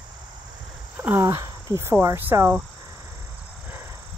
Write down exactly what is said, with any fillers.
uh, before. So